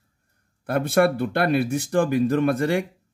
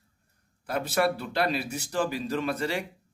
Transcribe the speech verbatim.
তাৰপিছত দুটা নিৰ্দিষ্ট বিন্দুৰ মাজেৰে